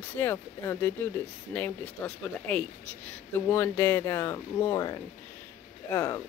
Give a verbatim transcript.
Himself, uh, the dude that's named that starts with an H, the one that um, Lauren um,